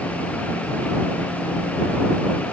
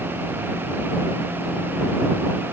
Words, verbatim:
(no speech)